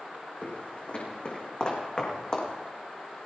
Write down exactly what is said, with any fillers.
(no speech)